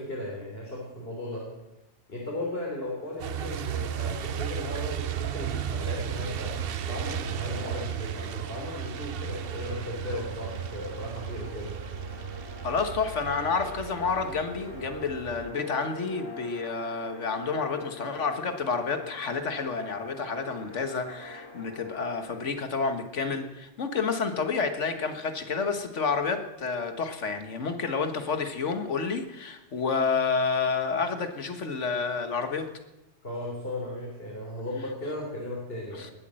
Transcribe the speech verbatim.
كده يعني هي شاطره في الموضوع ده. يعني انت برضه يعني لو قارن مثلا التفكير الاول ممكن الناس ان انت تتعامل معاهم تتعامل باسلوب كده تقول انت ازاي وبتعرف رايحه فين وكده. خلاص تحفة. أنا أنا أعرف كذا معرض جنبي جنب ال- البيت عندي بي... بي عندهم عربيات مستعملة على فكرة، بتبقى عربيات حالتها حلوة، يعني عربيتها حالتها ممتازة، بتبقى فابريكا طبعا بالكامل. ممكن مثلا طبيعي تلاقي كام خدش كده، بس بتبقى عربيات آه، تحفة يعني. ممكن لو أنت فاضي في يوم قول لي وأخدك نشوف ال- العربيات. خلصانه ماشي يعني هظبط كده واكلمك تاني بقى.